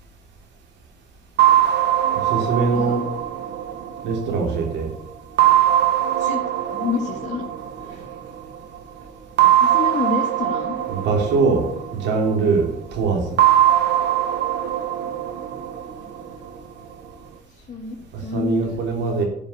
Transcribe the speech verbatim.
おすすめのレストラン教えて。無視したの。おすすめのレストラン。場所、ジャンル問わず。あさみがこれまで